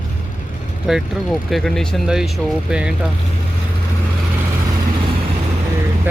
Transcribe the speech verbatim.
Tractor okay condition का ही show paint आ।